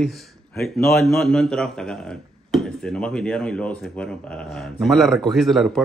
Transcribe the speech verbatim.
No, no, no entró hasta acá. Este, nomás vinieron y luego se fueron para... Nomás la recogiste del aeropuerto.